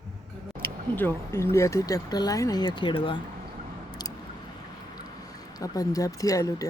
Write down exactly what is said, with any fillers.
જો ઇન્ડિયાથી ટ્રેક્ટર લાવીને અહીંયા ખેડવા, આ પંજાબથી આવેલું ટ્રેક્ટર.